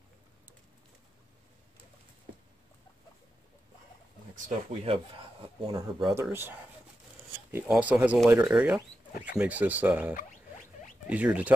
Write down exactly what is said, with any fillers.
Next up we have one of her brothers. He also has a lighter area, which makes this uh, easier to tell.